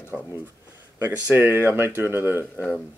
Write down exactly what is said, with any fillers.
I can't move. Like I say, I might do another um,